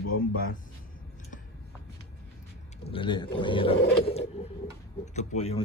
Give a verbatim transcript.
Bomba. Dali, ito mahirap. Ito po yung